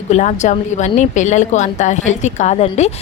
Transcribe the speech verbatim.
గులాబ్ జాములు ఇవన్నీ పిల్లలకు అంత హెల్తీ కాదండి.